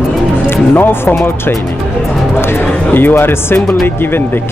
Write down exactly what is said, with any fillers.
No formal training. You are simply given the